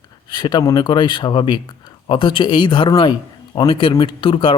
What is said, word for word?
সেটা মনে করাই স্বাভাবিক, অথচ এই ধারণাই অনেকের মৃত্যুর কারণ।